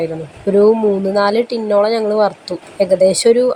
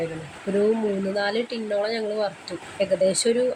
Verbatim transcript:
ഒരു മൂന്ന് നാല് ടിന്നോളം ഞങ്ങൾ വറുത്തു. ഏകദേശം ഒരു